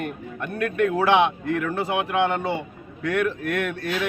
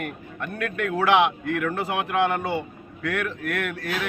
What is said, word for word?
అన్నింటినీ కూడా ఈ రెండు సంవత్సరాలలో పేరు ఏ